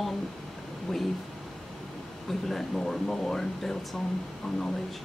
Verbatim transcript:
On, we've we've learnt more and more and built on our knowledge.